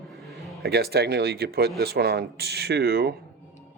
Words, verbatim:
I guess technically you could put this one on two.